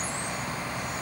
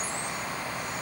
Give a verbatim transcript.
(no speech)